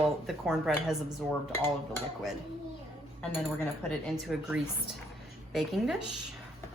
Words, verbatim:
The cornbread has absorbed all of the liquid. And then we're gonna put it into a greased baking dish.